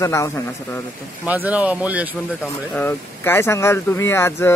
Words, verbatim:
नाव सांगा sir. माझं नाव अमोल यशवंत कांबळे. काय सांगाल तुम्ही आज